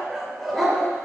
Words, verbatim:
(no speech)